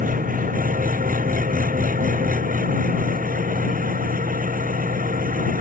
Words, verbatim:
(no speech)